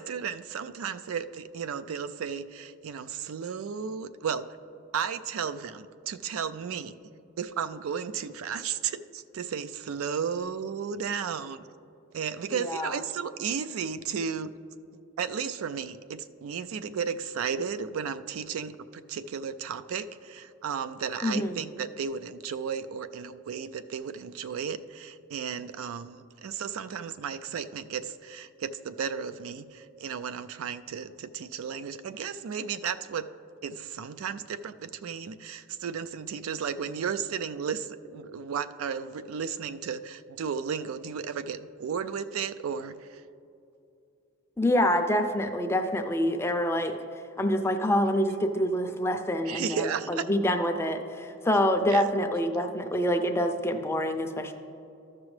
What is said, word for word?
Students, sometimes they, you know, they'll say, you know, slow. Well, I tell them to tell me if I'm going too fast to say slow down, and because yeah. you know it's so easy to, at least for me, it's easy to get excited when I'm teaching a particular topic um, that mm-hmm. I think that they would enjoy, or in a way that they would enjoy it, and. Um, And so sometimes my excitement gets gets the better of me, you know, when I'm trying to, to teach a language. I guess maybe that's what is sometimes different between students and teachers. Like when you're sitting listen, what, or listening to Duolingo, do you ever get bored with it, or? Yeah, definitely, definitely. Or like, I'm just like, oh, let me just get through this lesson and then yeah. like be done with it. So definitely, definitely, like it does get boring, especially